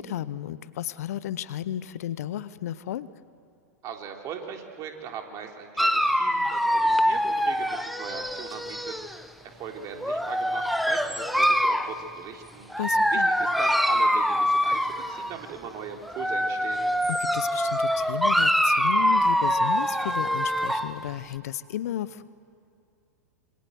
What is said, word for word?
haben. Und was war dort entscheidend für den dauerhaften Erfolg? Also erfolgreiche Projekte haben meist ein kleines Team, das organisiert und regelmäßig neue Aktionen anbietet. Erfolge werden sichtbar gemacht, meistens mit Fotos oder kurzen Berichten. Also, wichtig ist dann, alle regelmäßig einzubeziehen, damit immer neue Impulse entstehen. Und gibt es bestimmte Themen oder Aktionen, die besonders viele ansprechen? Oder hängt das immer auf